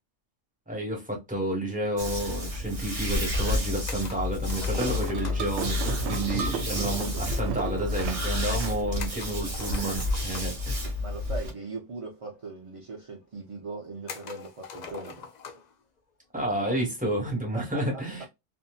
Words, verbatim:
Eh, io ho fatto il liceo scientifico tecnologico a Sant'Agata, mio fratello faceva il geometra, quindi andavamo a Sant'Agata sempre, andavamo insieme col pullman. eh, Ma lo sai che io pure ho fatto il liceo scientifico e mio fratello ha fatto il geometra. Ah, hai visto?